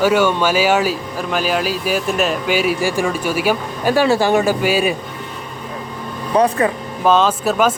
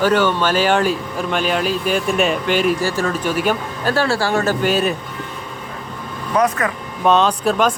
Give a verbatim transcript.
ഒരു മലയാളി ഒരു മലയാളി ഇദ്ദേഹത്തിൻ്റെ പേര് ഇദ്ദേഹത്തിനോട് ചോദിക്കാം. എന്താണ് താങ്കളുടെ പേര്? ഭാസ്കർ. ഭാസ്കർ ഭാസ്കർ